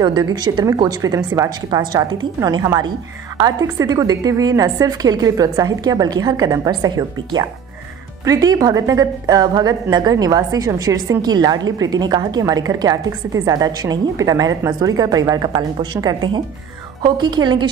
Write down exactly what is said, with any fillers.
औद्योगिक क्षेत्र में कोच प्रीतम सिवाच के पास जाती थी। उन्होंने हमारी आर्थिक स्थिति को देखते हुए न सिर्फ खेल के लिए प्रोत्साहित किया बल्कि हर कदम पर सहयोग भी किया। प्रीति भगतनगर भगत नगर निवासी शमशेर सिंह की लाडली प्रीति ने कहा कि हमारे घर की आर्थिक स्थिति ज्यादा अच्छी नहीं है। पिता मेहनत मजदूरी कर परिवार का पालन पोषण करते हैं। हॉकी खेलने की